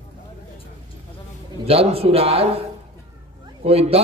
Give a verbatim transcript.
जन सूराज कोई